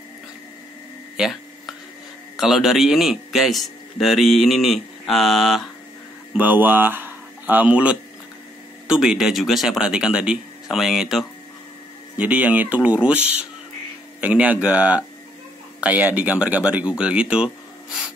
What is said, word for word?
ya. Kalau dari ini guys, dari ini nih uh, bawah uh, mulut tuh beda juga, saya perhatikan tadi sama yang itu. Jadi yang itu lurus, yang ini agak kayak digambar-gambar di Google gitu.